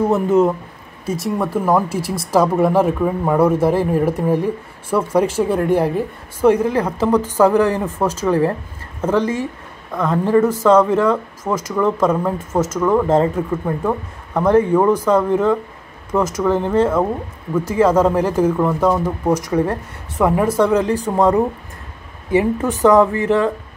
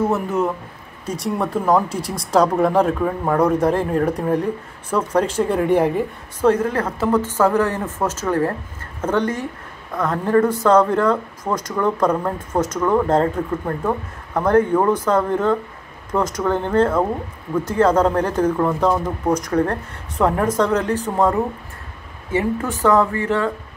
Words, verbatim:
ಒಂದು ಟೀಚಿಂಗ್ ಮತ್ತು ನಾನ್ teaching ಸ್ಟಾಫ್ಗಳನ್ನು recruitment ಮಾಡೋರಿದ್ದಾರೆ ಇನ್ನು ಎರಡು ತಿಂಗಳಲ್ಲಿ. ಸೊ ಪರೀಕ್ಷೆಗೆ ರೆಡಿ ಆಗಿ. ಸೊ ಇದರಲ್ಲಿ ಹತ್ತೊಂಬತ್ತು ಸಾವಿರ ಏನು ಪೋಸ್ಟ್ಗಳಿವೆ, ಅದರಲ್ಲಿ ಹನ್ನೆರಡು ಸಾವಿರ ಪೋಸ್ಟ್ಗಳು ಪರ್ಮನೆಂಟ್ ಪೋಸ್ಟ್ಗಳು ಡೈರೆಕ್ಟ್ ರಿಕ್ರೂಟ್ಮೆಂಟು. ಆಮೇಲೆ ಏಳು ಸಾವಿರ ಪೋಸ್ಟ್ಗಳೇನಿವೆ ಅವು ಗುತ್ತಿಗೆ ಆಧಾರ ಮೇಲೆ ತೆಗೆದುಕೊಳ್ಳುವಂಥ ಒಂದು ಪೋಸ್ಟ್ಗಳಿವೆ. ಸೊ ಹನ್ನೆರಡು ಸಾವಿರಲ್ಲಿ ಸುಮಾರು ಎಂಟು ಸಾವಿರ